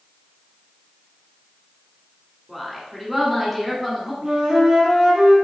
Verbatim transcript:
Why, pretty well, my dear, upon the whole.